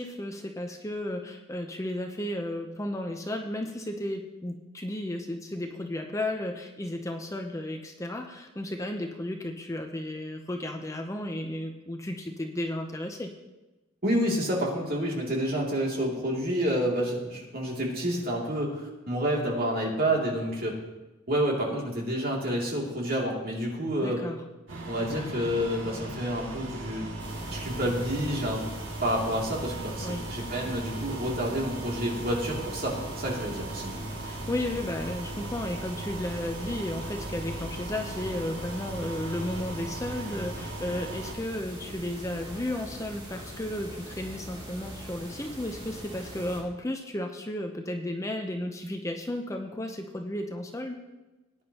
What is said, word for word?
c'est parce que euh, tu les as fait euh, pendant les soldes, même si c'était, tu dis, c'est c'est des produits Apple, euh, ils étaient en solde, euh, et cetera. Donc c'est quand même des produits que tu avais regardés avant et, et où tu t'étais déjà intéressé. Oui, oui, c'est ça. Par contre, oui, je m'étais déjà intéressé aux produits. euh, bah, j'ai- je- quand j'étais petit, c'était un peu mon rêve d'avoir un iPad. Et donc, euh, ouais, ouais, par contre, je m'étais déjà intéressé aux produits avant. Mais du coup, euh, D'accord. on va dire que bah, ça fait un peu du. Je culpabilise j'ai un- par rapport à ça parce que bah, c'est- Oui. j'ai quand même du coup retardé mon projet voiture pour ça. C'est ça que je veux dire aussi. Oui, oui, bah, je comprends. Et comme tu l'as dit, en fait, ce qui a déclenché ça, c'est euh, vraiment euh, le moment des soldes. Euh, est-ce que euh, tu les as vus en solde parce que euh, tu traînais simplement sur le site ou est-ce que c'est parce que euh, en plus tu as reçu euh, peut-être des mails, des notifications comme quoi ces produits étaient en solde?